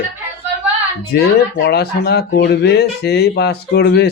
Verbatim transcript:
যে পড়াশোনা করবে সেই পাস করবে।